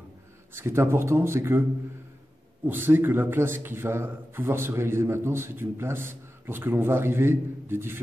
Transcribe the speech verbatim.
Ce qui est important, c'est que on sait que la place qui va pouvoir se réaliser maintenant, c'est une place lorsque l'on va arriver des différents